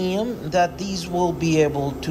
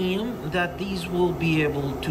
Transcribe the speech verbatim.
that these will be able to